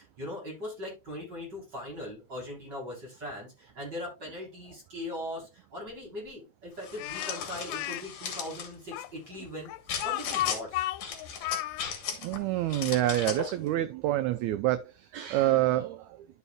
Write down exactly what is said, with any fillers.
You know, it was like twenty twenty-two final, Argentina versus France, and there are penalties, chaos, or maybe maybe if I could reconcile, it could be two thousand six Italy win. What is your thoughts? Hmm, yeah, yeah, that's a great point of view. But uh,